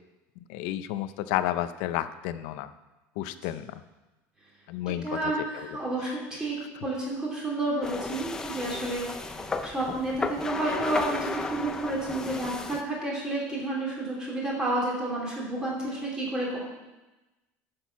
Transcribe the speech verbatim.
এই সমস্ত চাঁদাবাজদের রাখতেনও না, পুষতেন না। আ মেইন এটা কথা যেটা হলো। অবশ্য ঠিক বলেছেন, খুব সুন্দর বলেছেন যে আসলে সৎ নেতা থাকলে হয়তো যেটা উল্লেখ করেছেন যে রাস্তাঘাটে আসলে কি ধরনের সুযোগ সুবিধা পাওয়া যেত, মানুষের ভোগান্তি আসলে কি করে ক